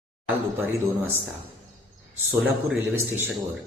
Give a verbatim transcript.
काल दुपारी दोन वाजता सोलापूर रेल्वे स्टेशनवर